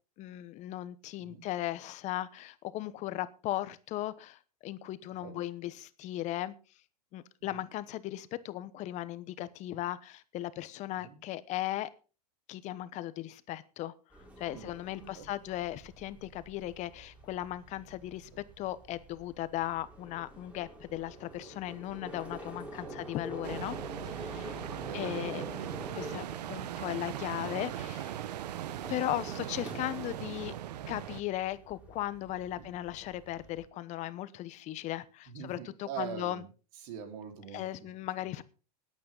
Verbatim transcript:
mhmm, non ti interessa o comunque un rapporto in cui tu non vuoi investire, mhmm, la mancanza di rispetto comunque rimane indicativa della persona che è chi ti ha mancato di rispetto. Cioè, secondo me il passaggio è effettivamente capire che quella mancanza di rispetto è dovuta da una un gap dell'altra persona e non da una tua mancanza di valore, no? Ehm, questa un po' è la chiave. Però sto cercando di capire, ecco, quando vale la pena lasciare perdere e quando no. È molto difficile, soprattutto Eh, quando, sì, è molto, ehm, molto s magari f difficile.